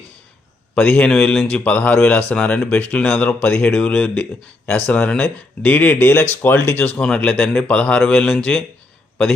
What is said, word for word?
పదిహేను వేల నుంచి పదహారు వేలు వేస్తున్నారండి. బెస్ట్లు అందరూ పదిహేడు వేలు వేస్తున్నారండి. డీడీ డీలక్స్ క్వాలిటీ చూసుకున్నట్లయితే అండి పదహారు వేల నుంచి